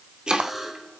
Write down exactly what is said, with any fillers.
(no speech)